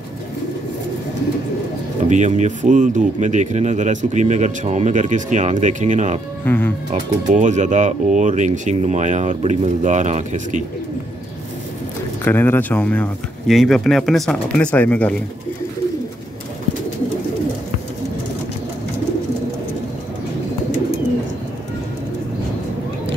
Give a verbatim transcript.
अभी हम ये फुल धूप में देख रहे हैं ना, ज़रा इसको करीब में अगर छाँव में करके इसकी आंख देखेंगे ना आप, आपको बहुत ज़्यादा और रिंग शिंग नुमाया और बड़ी मज़ेदार आंख है इसकी। करें ज़रा छाँव में आंख, यहीं पे अपने अपने सा, अपने साए में कर लें।